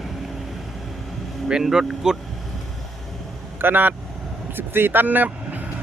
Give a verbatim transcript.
เป็นรถกุดขนาดสิบสี่ตันนะครับ